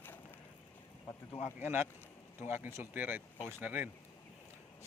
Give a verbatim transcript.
Pati itong aking anak, itong aking sultira, pawis na rin.